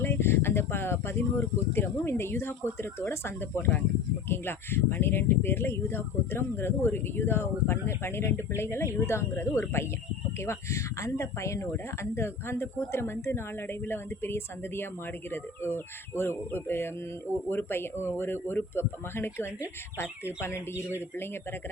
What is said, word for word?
அந்த ப பதினோரு கோத்திரமும் இந்த யூதா கோத்திரத்தோட சண்டை போடுறாங்க. ஓகேங்களா, பன்னிரெண்டு பேரில் யூதா கோத்திரம்ங்கிறது ஒரு யூதா பன்ன பன்னிரெண்டு பிள்ளைகளில் யூதாங்கிறது ஒரு பையன். ஓகேவா, அந்த பையனோட அந்த அந்த கோத்திரம் வந்து நாளடைவில் வந்து பெரிய சந்ததியாக மாறுகிறது. ஒரு ஒரு பையன் ஒரு ஒரு மகனுக்கு வந்து பத்து பன்னெண்டு இருபது பிள்ளைங்க பிறக்கிற